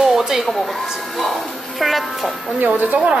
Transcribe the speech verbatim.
어, 어제 이거 먹었지. 플래터. 언니 어제 저거랑